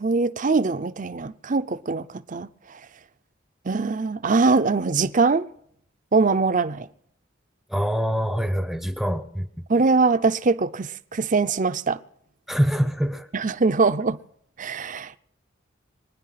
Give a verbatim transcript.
そういう態度みたいな、韓国の方、あーあー、あの、時間を守らない。ああ、はいはいはい、時間。うんうん。これは私結構苦す、苦戦しました。あの、